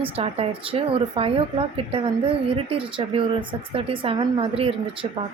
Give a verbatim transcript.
Start ஆயிடுச்சு. ஒரு five ஓ clock கிட்ட வந்து இருட்டிருச்சு. அப்படி ஒரு சிக்ஸ் தேர்ட்டி செவன் மாதிரி இருந்துச்சு பார்க்க.